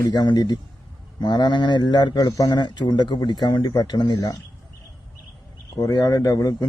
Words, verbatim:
പിടിക്കാൻ വേണ്ടിയിട്ട്. മാറാൻ അങ്ങനെ എല്ലാവർക്കും എളുപ്പം അങ്ങനെ ചൂണ്ടൊക്കെ പിടിക്കാൻ വേണ്ടി പറ്റണമെന്നില്ല. കുറേ ആൾ ഡബിൾ